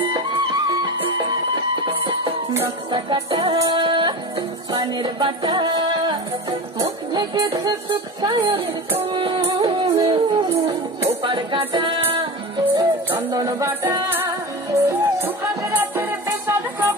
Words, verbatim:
নকশা কাটা পানের বাটা মুখ ঢেকেছে সুখায়নের কুমে ওপার কাটা চন্দন বাটা সুখাদের রাতের পেশাদ